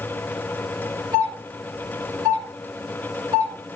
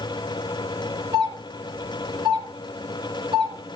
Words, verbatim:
(no speech)